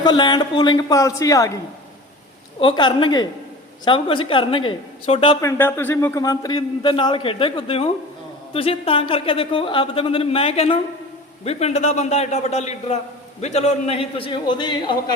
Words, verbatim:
ਦੇਖੋ land pooling policy ਆ ਗਈ, ਉਹ ਕਰਨਗੇ, ਸਭ ਕੁਝ ਕਰਨਗੇ। ਤੁਹਾਡਾ ਪਿੰਡ ਆ, ਤੁਸੀਂ ਮੁੱਖ ਮੰਤਰੀ ਦੇ ਨਾਲ ਖੇਡੇ ਕੁੱਦੇ ਹੋ, ਤੁਸੀਂ ਤਾਂ ਕਰਕੇ ਦੇਖੋ ਆਪਦੇ ਬੰਦੇ ਨੂੰ। ਮੈਂ ਕਹਿੰਦਾ ਵੀ ਪਿੰਡ ਦਾ ਬੰਦਾ ਐਡਾ ਵੱਡਾ ਲੀਡਰ ਆ ਵੀ ਚਲੋ ਨਹੀਂ ਤੁਸੀਂ ਉਹਦੀ ਉਹ